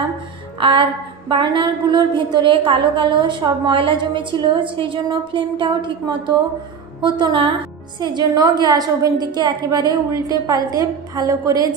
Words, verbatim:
আর বার্নারগুলোর ভেতরে কালো কালো সব ময়লা জমেছিল, সেই জন্য ফ্লেমটাও ঠিক মতো হতো না। সেজন্য গ্যাস ওভেনটিকে একেবারে উল্টে পাল্টে ভালো করে